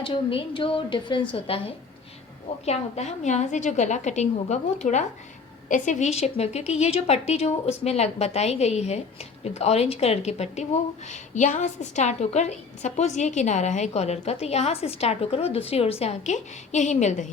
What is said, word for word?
जो मेन जो डिफरेंस होता है वो क्या होता है, हम यहाँ से जो गला कटिंग होगा वो थोड़ा ऐसे वी शेप में, क्योंकि ये जो पट्टी जो उसमें लग बताई गई है जो ऑरेंज कलर की पट्टी, वो यहाँ से स्टार्ट होकर, सपोज़ ये किनारा है कॉलर का, तो यहाँ से स्टार्ट होकर वो दूसरी ओर से आके यहीं मिल रही